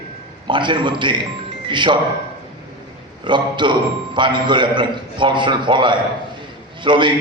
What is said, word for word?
মাঠের মধ্যে কৃষক রক্ত পানি করে আপনার ফসল ফলায়, শ্রমিক